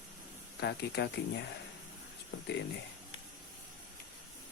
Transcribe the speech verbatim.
kaki-kakinya seperti ini.